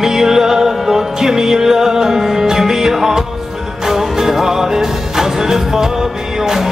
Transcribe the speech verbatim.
Give me your love, Lord, give me your love. Give me your arms for the broken hearted, ones that are far beyond.